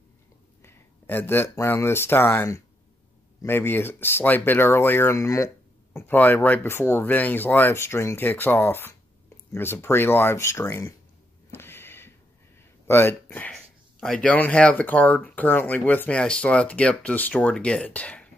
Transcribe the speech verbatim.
at that around this time. Maybe a slight bit earlier, in the mo probably right before Vinny's live stream kicks off. It was a pre-live stream. But I don't have the card currently with me. I still have to get up to the store to get it.